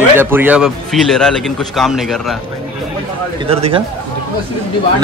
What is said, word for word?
Jaipuria feel ले रहा है लेकिन कुछ काम नहीं कर रहा है। किधर दिखा?